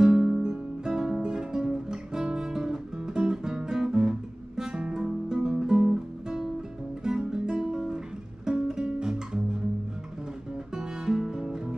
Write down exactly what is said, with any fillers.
(no speech)